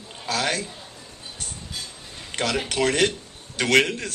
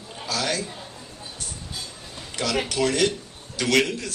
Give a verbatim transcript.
I got it pointed. The wind is